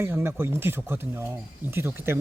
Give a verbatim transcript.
강력호 인기 좋거든요. 인기 좋기 때문에